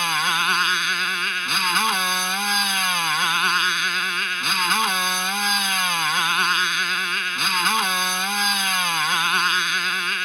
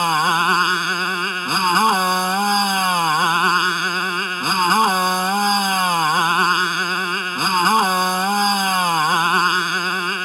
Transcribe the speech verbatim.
(no speech)